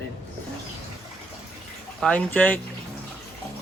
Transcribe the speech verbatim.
Time check